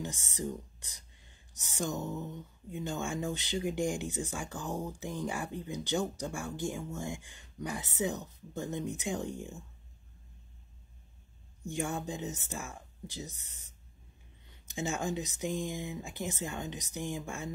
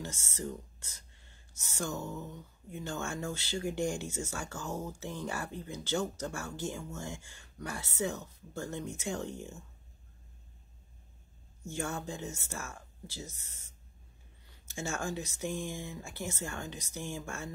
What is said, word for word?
a suit. So, you know, I know sugar daddies is like a whole thing. I've even joked about getting one myself. But let me tell you, y'all better stop. Just, and I understand, I can't say I understand, but I know